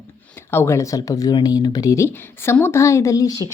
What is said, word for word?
ಅವುಗಳ ಸ್ವಲ್ಪ ವಿವರಣೆಯನ್ನು ಬರೀರಿ. ಸಮುದಾಯದಲ್ಲಿ ಶಿಕ್ಷಣ